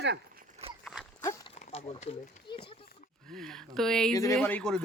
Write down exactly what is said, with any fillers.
তো এই যে